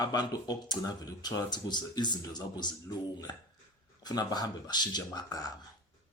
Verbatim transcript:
abantu okugcina vele ukuthola ukuthi kuze izinto zabo zilunge kufuna bahambe bashintshe amagama.